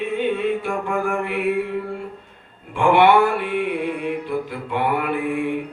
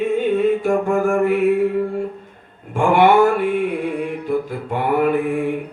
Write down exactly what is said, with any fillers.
पदवी भवानी तुत पाणी